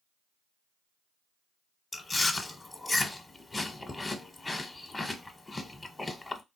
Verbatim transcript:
(no speech)